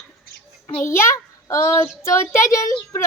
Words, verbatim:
या चौथ्या जून प्र